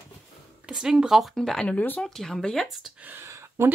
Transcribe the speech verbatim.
Deswegen brauchten wir eine Lösung, die haben wir jetzt. Und